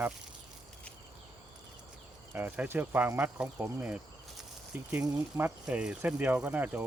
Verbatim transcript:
ครับใช้เชือกฟางมัดของผมเนี่ยจริงๆมัดเส้นเดียวก็น่าจะ